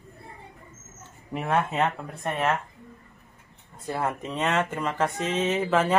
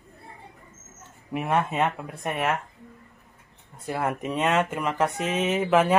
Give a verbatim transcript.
Inilah ya pemirsa ya hasil huntingnya. Terima kasih banyak.